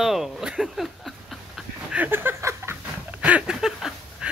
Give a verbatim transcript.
Oh.